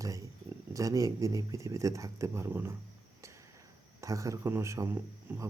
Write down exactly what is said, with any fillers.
যাই, জানি একদিন এই পৃথিবীতে থাকতে পারবো না, থাকার কোনো সম্ভব